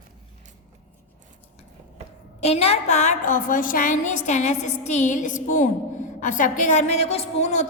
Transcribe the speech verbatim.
Inner part of a shiny stainless steel spoon. अब सबके घर में देखो स्पून होता